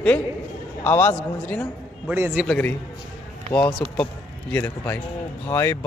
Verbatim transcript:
ए आवाज़ गूंज रही ना, बड़ी अजीब लग रही है। वाह सुपर। ये देखो भाई, ओ भाई